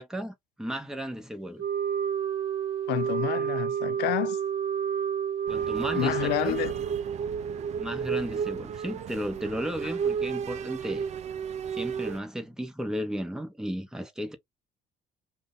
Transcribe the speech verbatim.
acá, más grande se vuelve. Cuanto más la sacás, cuanto más, más sacás, grande, más grande se vuelve. ¿Sí? Te lo, te lo leo bien porque es importante siempre no acertijo leer bien, ¿no? Y así que ahí te...